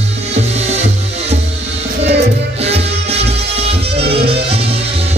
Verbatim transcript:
(no speech)